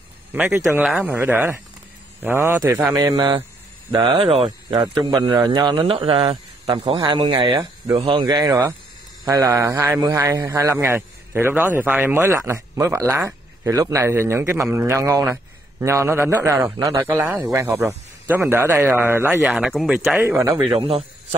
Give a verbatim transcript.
mấy cái chân lá mà phải đỡ này. Đó thì farm em đỡ rồi, rồi trung bình rồi nho nó nốt ra tầm khoảng hai mươi ngày á, được hơn gan rồi á, hay là hai mươi hai, hai mươi lăm ngày. Thì lúc đó thì farm em mới lặt này, mới vặt lá. Thì lúc này thì những cái mầm nho ngon này, nho nó đã nốt ra rồi, nó đã có lá thì quan hộp rồi. Chứ mình đỡ đây là lá già nó cũng bị cháy và nó bị rụng thôi.